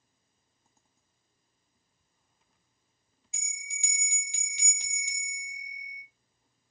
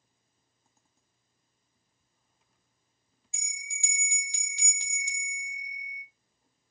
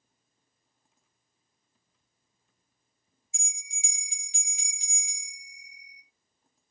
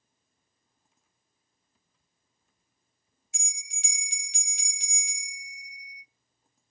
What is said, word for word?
(no speech)